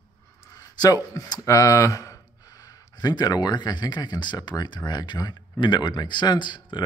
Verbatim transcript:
So uh, I think that'll work. I think I can separate the rag joint. I mean, that would make sense that